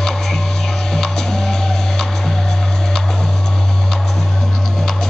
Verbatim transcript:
(no speech)